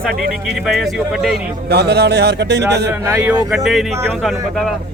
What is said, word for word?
ਸਾਡੀ ਡਿੱਕੀ 'ਚ ਪਏ ਅਸੀਂ ਉਹ ਕੱਢੇ ਹੀ ਨਹੀਂ। ਦੰਦ ਨਾਲੇ ਹਾਰ ਕੱਢੇ ਹੀ ਨਹੀਂ ਕਿਸੇ ਨਾ ਹੀ ਉਹ ਕੱਢੇ ਹੀ ਨਹੀਂ। ਕਿਉਂ ਤੁਹਾਨੂੰ ਪਤਾ ਵਾ